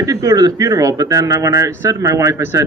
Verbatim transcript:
I did go to the funeral, but then when I said to my wife, I said,